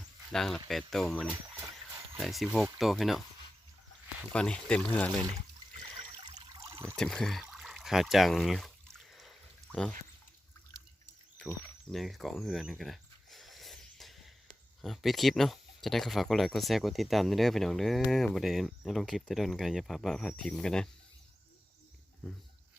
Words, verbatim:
ดังละแปดโตมานี่ได้สิบหกโตพี่น้องก่อนนี่เต็มเหือเลยนี่เต็มเหือขาจังอยู่เนาะถูกในกล่องเหือนี่ก็ได้ปิดคลิปเนาะจะได้ฝากกดไลค์กดแชร์กดติดตามเด้อพี่น้องเด้อบ่ได้ลงคลิปจะโดนกันอย่าพลาดพลาดทิมกันนะ